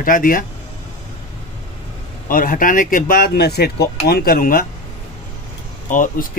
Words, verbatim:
हटा दिया और हटाने के बाद मैं सेट को ऑन करूंगा और उसके